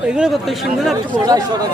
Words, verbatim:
এগুলো কত সুন্দর একটা